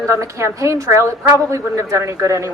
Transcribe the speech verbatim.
on the campaign trail, it probably wouldn't have done any good anyway.